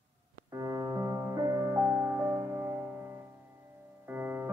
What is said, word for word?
(no speech)